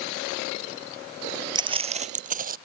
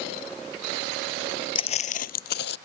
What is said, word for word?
(no speech)